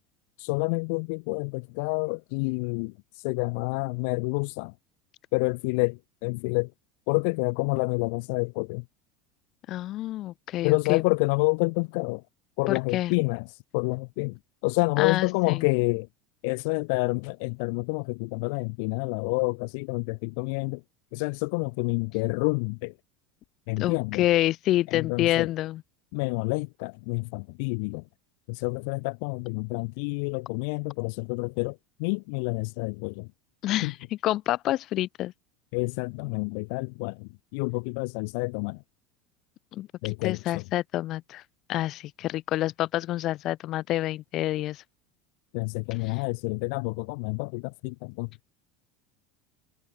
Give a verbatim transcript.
solamente un tipo de pescado y se llama merluza, pero el filet, el filet, porque queda como la milanesa de pollo. Ah, ok, Pero ok. ¿sabes por qué no me gusta el pescado? Por ¿Por las qué? espinas, por las espinas. O sea, no me Ah, gusta como sí. que eso de estar, estarme como que quitando las espinas de la boca, así como que estoy comiendo. O sea, eso como que me interrumpe, ¿me Ok, entiendes? sí, te Entonces, entiendo. me molesta, me fastidia. Entonces, yo prefiero estar como que muy tranquilo, comiendo, por eso que prefiero mi milanesa de pollo. Y con papas fritas, Exactamente, tal cual. Y un poquito de salsa de tomate, un de poquito de ketchup. salsa de tomate. Ah, sí, qué rico. Las papas con salsa de tomate veinte de diez. Pensé que me ibas a decir que tampoco comen papitas fritas, pues.